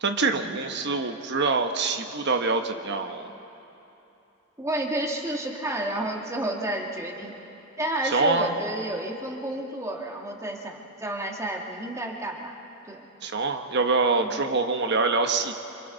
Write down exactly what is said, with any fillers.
但这种公司我不知道起步到底要怎样。不过你可以试试看，然后之后再决定。先还是我觉得有一份工作，然后再想将来下一步应该干嘛。对。行啊，要不要之后跟我聊一聊戏？